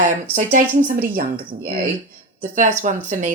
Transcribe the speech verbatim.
Um, so dating somebody younger than you, mm. the first one for me